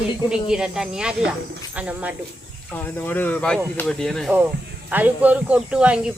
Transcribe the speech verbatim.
குடி குடிக்கிற தண்ணி அதுதான் அந்த மடு இந்த மடு பாக்கி இது பட்டியானே ஓ அதுக்கு ஒரு கொட்டு வாங்கி